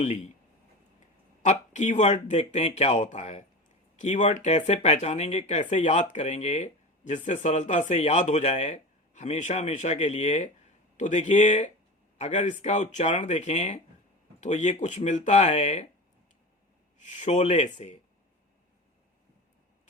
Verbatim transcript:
ली। अब कीवर्ड देखते हैं क्या होता है। कीवर्ड कैसे पहचानेंगे, कैसे याद करेंगे जिससे सरलता से याद हो जाए हमेशा हमेशा के लिए। तो देखिए, अगर इसका उच्चारण देखें तो ये कुछ मिलता है शोले से।